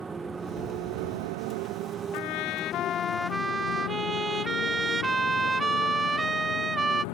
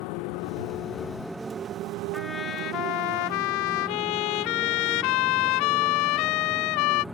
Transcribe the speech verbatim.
(no speech)